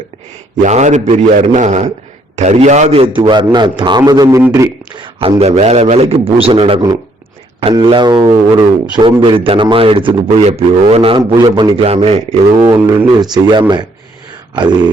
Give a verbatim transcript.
யாரு பெரியாருன்னா தெரியாது ஏத்துவார்னா தாமதமின்றி அந்த வேலை வேலைக்கு பூஜை நடக்கணும். அதில் ஒரு சோம்பேறித்தனமாக எடுத்துட்டு போய் எப்பயோ நான் பூஜை பண்ணிக்கலாமே ஏதோ ஒன்றுன்னு செய்யாமல் அது